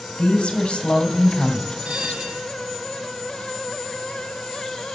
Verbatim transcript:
These were slow in coming.